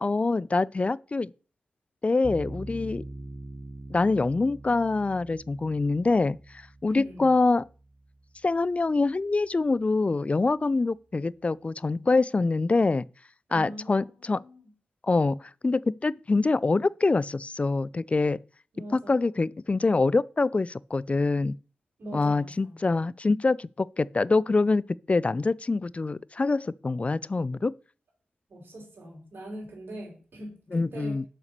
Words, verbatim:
어 나 대학교 때 우리 나는 영문과를 전공했는데 우리 음. 과 학생 한 명이 한예종으로 영화 감독 되겠다고 전과에 했었는데 아 전 전 아. 어 근데 그때 굉장히 어렵게 갔었어. 되게 맞아. 입학하기 괴 굉장히 어렵다고 했었거든. 맞아, 와 맞아. 진짜, 진짜 기뻤겠다. 너 그러면 그때 남자친구도 사귀었었던 거야 처음으로? 없었어. 나는 근데 그때 음음.